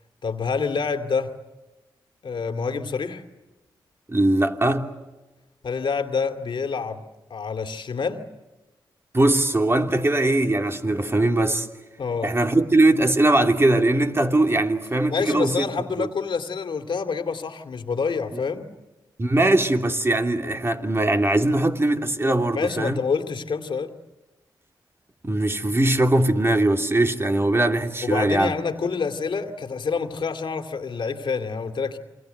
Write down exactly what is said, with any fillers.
طب هل اللاعب ده آه، مهاجم صريح؟ لا. هل اللاعب ده بيلعب على الشمال؟ بص، هو انت كده ايه يعني عشان نبقى فاهمين بس. احنا اه. هنحط ليميت اسئله بعد كده لان انت هتو يعني فاهم، انت ماشي، كده بس انا وصلت. الحمد لله كل الاسئله اللي قلتها بجيبها صح، مش بضيع، فاهم؟ ماشي، بس يعني احنا ما- يعني عايزين نحط ليميت اسئله برضه، ماشي، ما انت ما فاهم. قلتش كام سؤال. مش مفيش رقم في دماغي، بس قشطه يعني هو بيلعب ناحيه الشمال وبعدين يعني انا يعني. كل الاسئله كانت اسئله منطقيه عشان اعرف اللعيب فين، يعني انا قلت لك